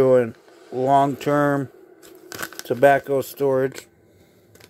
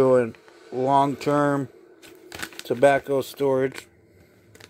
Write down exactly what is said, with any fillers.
Doing long-term tobacco storage.